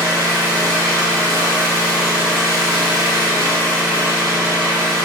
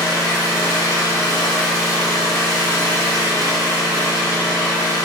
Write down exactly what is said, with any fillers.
(no speech)